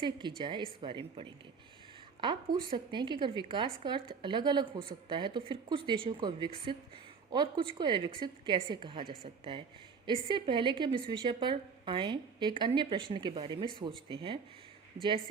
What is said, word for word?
कैसे की जाए इस बारे में पढ़ेंगे। आप पूछ सकते हैं कि अगर विकास का अर्थ अलग अलग हो सकता है तो फिर कुछ देशों को विकसित और कुछ को अविकसित कैसे कहा जा सकता है। इससे पहले कि हम इस विषय पर आएँ, एक अन्य प्रश्न के बारे में सोचते हैं, जैसे